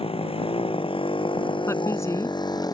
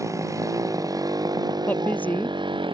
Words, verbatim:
but busy.